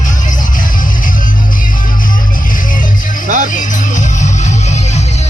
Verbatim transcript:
sir